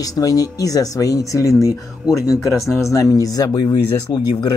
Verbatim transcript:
на войне и за освоение целины. Орден Красного Знамени за боевые заслуги в гражданской